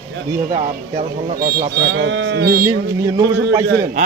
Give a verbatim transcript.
দুই হাজার তেরো সাল না কয় সাল আপনারা একটা নোটিশ পাইছিলেন?